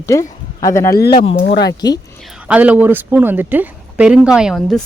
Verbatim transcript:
அதை நல்லா மோராக்கி அதில் ஒரு ஸ்பூன் வந்துட்டு பெருங்காயம் வந்து